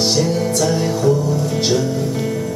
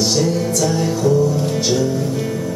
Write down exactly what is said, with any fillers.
现在活着